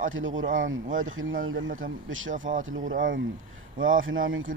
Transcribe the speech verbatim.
القرآن وادخلنا الجنة بالشفاعة القرآن وعافنا من كل